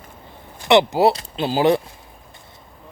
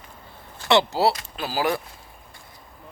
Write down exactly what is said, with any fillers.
അപ്പോൾ നമ്മൾ